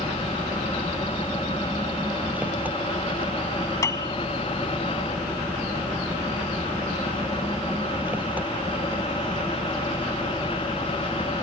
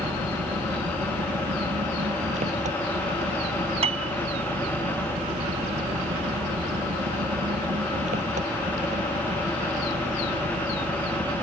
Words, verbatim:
(no speech)